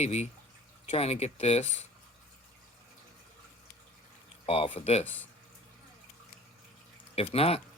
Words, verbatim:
maybe trying to get this off of this. If not,